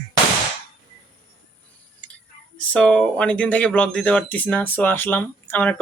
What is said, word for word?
so অনেকদিন থেকে blog দিতে পারতেছি না, সো আসলাম আমার